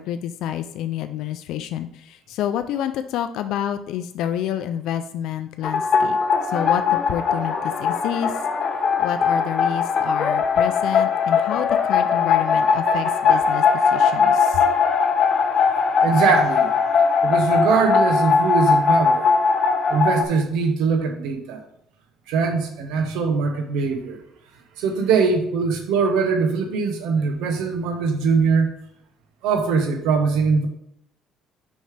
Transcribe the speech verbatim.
criticize any administration. So, what we want to talk about is the real investment landscape. So, what opportunities exist, what are the risks are present, and how the current environment affects business decisions. Exactly. Because regardless of who is in power, investors need to look at data, trends, and actual market behavior. So today, we'll explore whether the Philippines under President Marcos Junior offers a promising